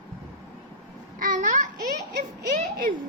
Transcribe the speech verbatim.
And now A, if A is